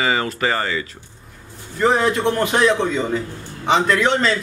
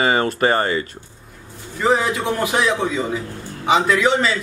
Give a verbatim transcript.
usted ha hecho? Yo he hecho como seis acordeones. Anteriormente